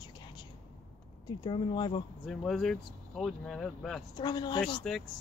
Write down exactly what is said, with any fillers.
Did you catch it? Dude, throw them in the live well. Zoom lizards. Told you, man, they're the best. Throw them in the live well. Fish sticks.